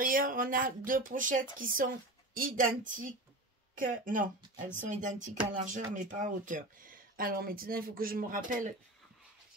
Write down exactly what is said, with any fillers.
On a deux pochettes qui sont identiques. Non, elles sont identiques en largeur, mais pas en hauteur. Alors maintenant, il faut que je me rappelle